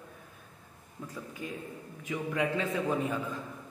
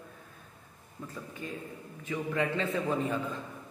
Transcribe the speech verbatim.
मतलब कि जो ब्राइटनेस है वो नहीं आता।